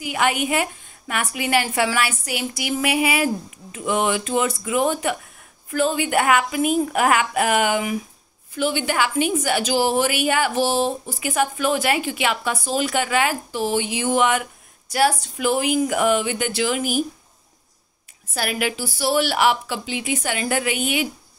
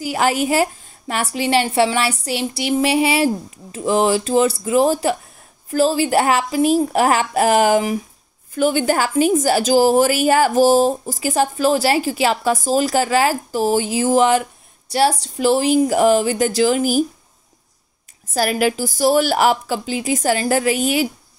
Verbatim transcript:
सी आई है, masculine and feminine same team में है, towards growth, flow with happening, flow with the happenings जो हो रही है वो उसके साथ फ्लो हो जाए, क्योंकि आपका सोल कर रहा है, तो you are just flowing with the journey. Surrender to soul, आप कंप्लीटली सरेंडर रहिए